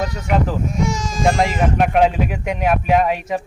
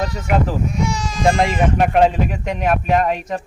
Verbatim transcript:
वर्ष श्राद्ध होतं. त्यांना ही घटना कळाली. लगेच त्यांनी आपल्या आईच्या